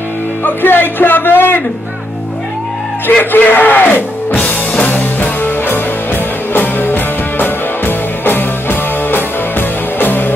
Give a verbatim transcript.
Okay, Kevin! Kick it!